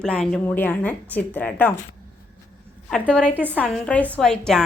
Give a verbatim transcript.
പ്ലാന്റും കൂടിയാണ് ചിത്ര കേട്ടോ. അടുത്ത വെറൈറ്റി സൺറൈസ് വൈറ്റ് ആണ്.